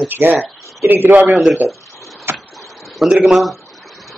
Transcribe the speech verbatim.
வச்சுக்க, இன்னைக்கு திருவாரூர் வந்திருக்காரு. வந்திருக்குமா?